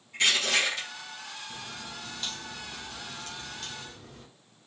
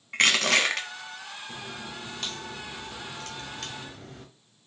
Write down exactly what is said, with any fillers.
(no speech)